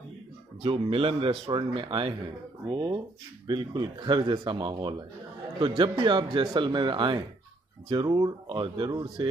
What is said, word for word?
जो मिलन रेस्टोरेंट में आए हैं वो बिल्कुल घर जैसा माहौल है। तो जब भी आप जैसलमेर आएँ ज़रूर और ज़रूर से